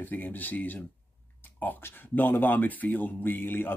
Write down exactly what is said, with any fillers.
the game's a season. Ox. None of our midfield really are